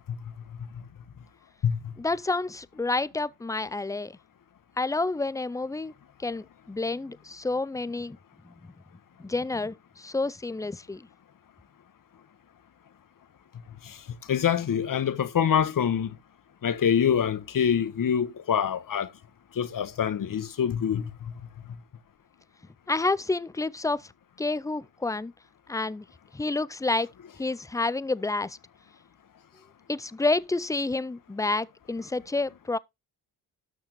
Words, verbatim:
That sounds right up my alley. I love when a movie can blend so many genres so seamlessly. Exactly, and the performance from Michael Yu and K Yu Kwa are just outstanding. He's so good. I have seen clips of Kehu Kwan and he looks like he's having a blast. It's great to see him back in such a pro.